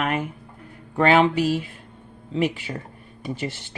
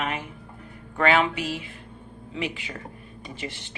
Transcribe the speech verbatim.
my ground beef mixture and just